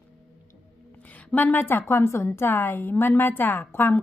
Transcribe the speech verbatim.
มันมาจากความสนใจมันมาจากความ